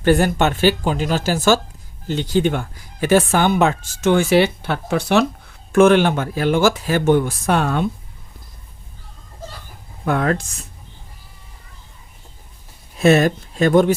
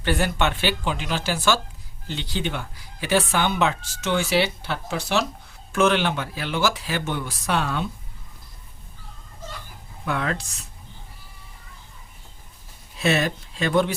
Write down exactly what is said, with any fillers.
present perfect continuous টেন্সত লিখি দিবা এতিয়া সাম বাৰ্ডছটো হৈছে থাৰ্ড পাৰসন প্লুৰেল নাম্বাৰ ইয়াৰ লগত হেভ বহিব সাম বাৰ্ডছ হেভ হেভৰ